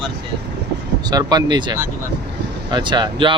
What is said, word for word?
સરપંચની છે. અચ્છા, જો